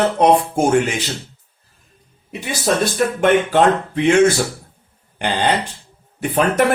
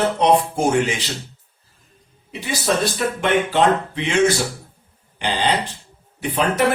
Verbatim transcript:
of correlation. It is suggested by Carl Pearson, and the fundamental